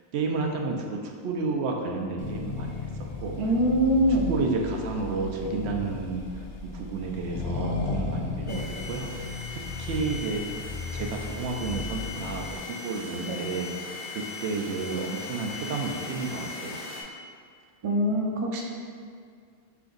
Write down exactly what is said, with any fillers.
게임을 한다면 주로 축구류와 관련된 게임을 많이 했었고 오. 축구를 이제 가상으로 즐긴다는 부분에 대해서 좀 많이 배우게 됐고요. 특히 이제 제가 전공하고 있는 선수가 바sket볼을 볼 때 그때 이제 엄청난 쾌감을 느끼는 것 같아요. 어, 혹시